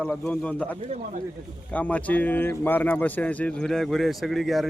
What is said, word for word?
दोन दोन दात कामाची मारण्या बसायची झुऱ्या घुऱ्या सगळी गॅरंटी